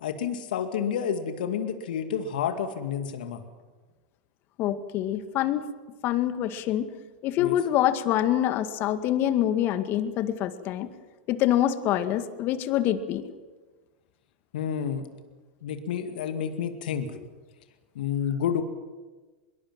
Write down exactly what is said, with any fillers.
I think South India is becoming the creative heart of Indian cinema. Okay, fun fun question. If you Yes. would watch one uh, South Indian movie again for the first time with no spoilers, which would it be? Hmm. Make me. That'll make me think. Mm, good.